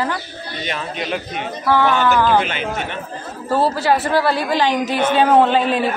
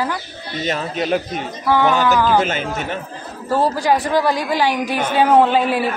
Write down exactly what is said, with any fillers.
है ना, यहाँ की अलग थी, वहाँ तक की भी लाइन थी ना, तो वो पचास रुपए वाली भी लाइन थी, इसलिए हमें ऑनलाइन लेनी